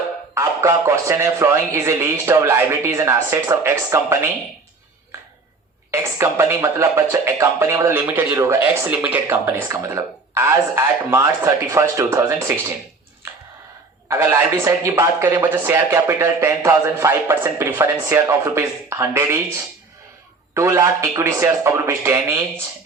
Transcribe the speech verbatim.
आपका क्वेश्चन है following is a list of liabilities and assets of x company. X company मतलब बच्चा company मतलब लिमिटेड जरूर होगा, एक्स लिमिटेड कंपनी इसका मतलब as eight March thirty first two thousand sixteen. अगर लायबिलिटी साइड की बात करें बच्चा share capital ten thousand five percent preference share of rupees hundred each, to lakh equity share of rupees ten each,